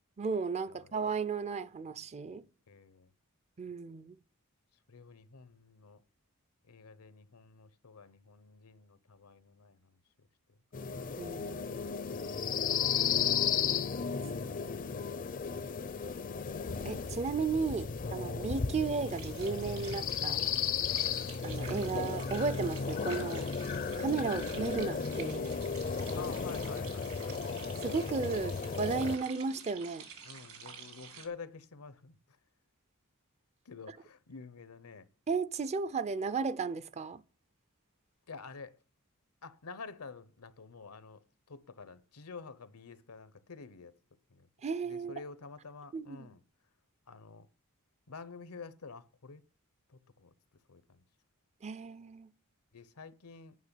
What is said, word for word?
もうなんかたわいのない話。えーうん。それを日本の映画で日本の人が日本人のたわいのない話をして。え、ちなみに、あの、B 級映画で有名になった、あの、映画、覚えてますこの、カメラを止めるなっていう。あ、はいはいはいはい。すごく話題になりましたよね。うん、僕、録画だけしてますけど、有名だね。え、地上波で流れたんですか？いや、あれ、あ、流れたんだと思う。あの、撮ったから、地上波か ビーエス かなんかテレビでやってた時に。へで、それえ。をたまたま、うん、あの、番組表やってたら、あ、これ撮っとこうっつってそういう感じ。へえ。で、最近、